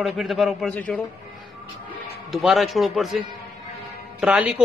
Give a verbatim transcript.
छोड़ो, फिर दोबारा ऊपर से छोड़ो, दोबारा छोड़ो ऊपर से। ट्राली को